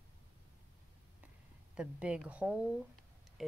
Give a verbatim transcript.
The big hole